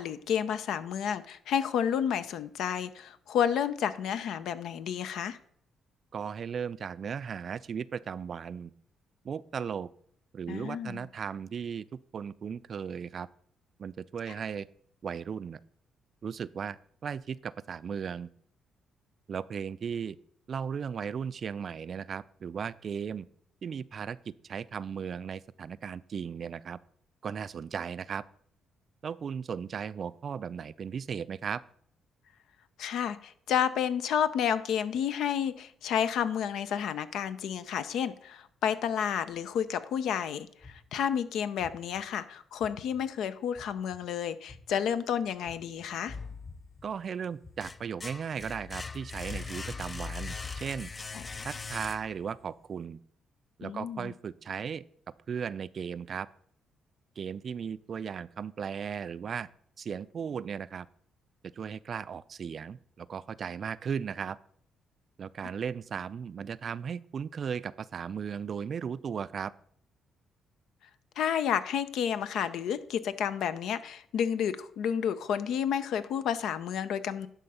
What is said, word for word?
หรือเกมภาษาเมืองให้คนรุ่นใหม่สนใจควรเริ่มจากเนื้อหาแบบไหนดีคะก็ให้เริ่มจากเนื้อหาชีวิตประจำวันมุกตลกหรือวัฒนอาธรรมที่ทุกคนคุ้นเคยครับมันจะช่วยให้วัยรุ่นน่ะรู้สึกว่าใกล้ชิดกับภาษาเมืองแล้วเพลงที่เล่าเรื่องวัยรุ่นเชียงใหม่เนี่ยนะครับหรือว่าเกมที่มีภารกิจใช้คำเมืองในสถานการณ์จริงเนี่ยนะครับก็น่าสนใจนะครับแล้วคุณสนใจหัวข้อแบบไหนเป็นพิเศษไหมครับ ค่ะจะเป็นชอบแนวเกมที่ให้ใช้คำเมืองในสถานการณ์จริงอะค่ะเช่นไปตลาดหรือคุยกับผู้ใหญ่ถ้ามีเกมแบบนี้ค่ะคนที่ไม่เคยพูดคำเมืองเลยจะเริ่มต้นยังไงดีคะก็ให้เริ่มจากประโยคง่ายๆก็ได้ครับที่ใช้ในชีวิตประจำวันเช่นทักทายหรือว่าขอบคุณแล้วก็อืมค่อยฝึกใช้กับเพื่อนในเกมครับเกมที่มีตัวอย่างคำแปลหรือว่าเสียงพูดเนี่ยนะครับจะช่วยให้กล้าออกเสียงแล้วก็เข้าใจมากขึ้นนะครับแล้วการเล่นซ้ำมันจะทำให้คุ้นเคยกับภาษาเมืองโดยไม่รู้ตัวครับ ถ้าอยากให้เกมอะค่ะหรือกิจกรรมแบบเนี้ยดึงดูดดึงดูดคนที่ไม่เคยพูดภาษาเมืองโดยกำ